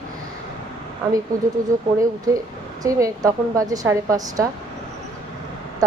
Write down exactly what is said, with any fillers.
আমি পুজো টুজো করে উঠেছি, তখন বাজে সাড়ে পাঁচটা।